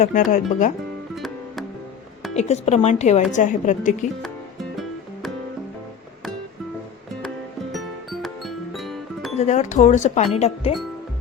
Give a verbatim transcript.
टाकणार आहोत बघा. एकच प्रमाण ठेवायचं आहे प्रत्येकी. त्याच्यावर थोडंसं पाणी टाकते.